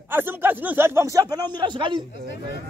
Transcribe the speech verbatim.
Asimkazi no zati vamshapa na umira zvikali.